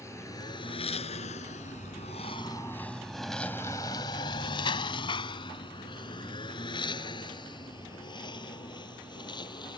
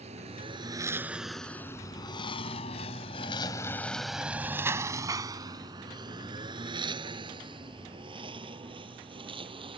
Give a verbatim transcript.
(no speech)